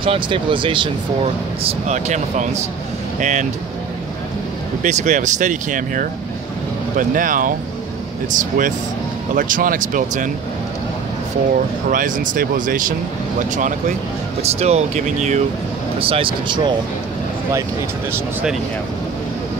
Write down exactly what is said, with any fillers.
Electronic stabilization for uh, camera phones, and we basically have a Steadicam here, but now it's with electronics built in for horizon stabilization electronically, but still giving you precise control like a traditional Steadicam.